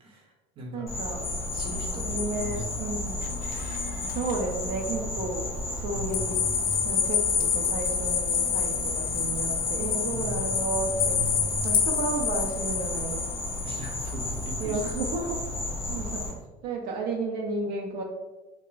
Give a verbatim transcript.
なんか、なんか、神秘的ね。うん。そうですね、結構衝撃、なんか結構そう最初にサイトが気になって、えー、どうなるのって、まあ、一晩晩してるじゃないですか。いや、そうそう、びっいや、くりした。なんかあれにね、人間こう